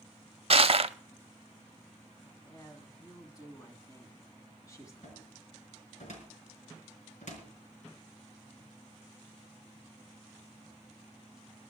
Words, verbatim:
And you do my thing. She's better.